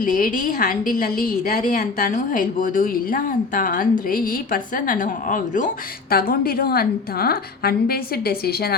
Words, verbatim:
Lady ಹ್ಯಾಂಡಲ್ನಲ್ಲಿ ಇದ್ದಾರೆ ಅಂತಾನೂ ಹೇಳ್ಬೋದು. ಇಲ್ಲ ಅಂತ ಅಂದರೆ ಈ ಪರ್ಸನ್ ಅವರು ತಗೊಂಡಿರೋ ಅಂಥ ಅನ್ಬೇಸ್ಡ್ ಡೆಸಿಷನ್